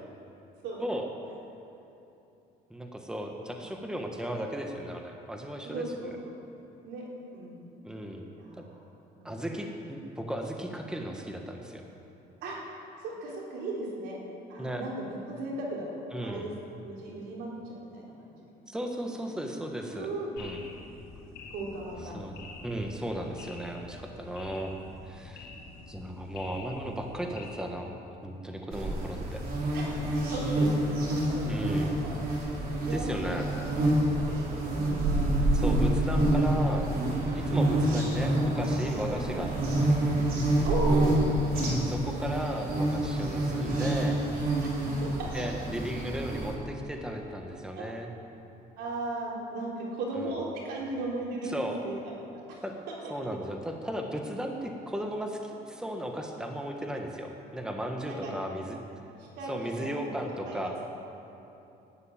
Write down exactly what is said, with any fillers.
と、なんかそう、着色料が違うだけですよね、あれ。味は一緒ですよね。ね、うん。うん。た小豆、僕、小豆かけるの好きだったんですよ。あ、そっかそっか、いいですね。あ、なんかね。ね、ま、贅沢な、うん。あれですね、宇治宇治抹茶みたいな感じの。そうそうそうそうですそうです。ううん。福岡版だ。そう。うん、そうなんですよね。美味しかったな。じゃあ、もう甘いものばっかり食べてたな。本当に子供の頃って。そうですね。うん。ですよね。そう、仏壇から、いつも仏壇にね、お菓子、和菓子があったんですよ。おお。そこから和菓子を盗んで、で、リビングルームに持ってきて食べてたんですよね。ああ、なんか子うん。供って感じの思い出ですね、それは。そう。たそうなんですよ。たただ仏壇って子供が好きそうなお菓子ってあんま置いてないんですよ。なんか饅頭と確かに。か、水そう、確かに水羊羹とか。